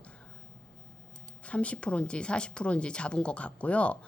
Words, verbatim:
삼십 퍼센트인지 사십 퍼센트인지 잡은 것 같고요.